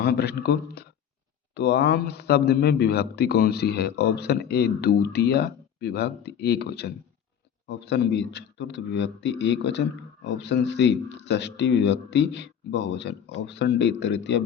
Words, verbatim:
हमें प्रश्न को, तो आम शब्द में विभक्ति कौन सी है? ऑप्शन ए द्वितीय विभक्ति एक वचन, ऑप्शन बी चतुर्थ विभक्ति एक वचन, ऑप्शन सी षष्ठी विभक्ति बहुवचन, ऑप्शन डी तृतीय